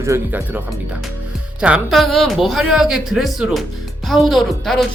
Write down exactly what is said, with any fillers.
보조기가 들어갑니다. 자, 안방은 뭐 화려하게 드레스룸, 파우더룸 따로